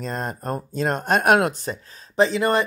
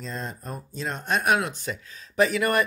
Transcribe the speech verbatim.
Yeah, oh, you know, I, I don't know what to say. But you know what?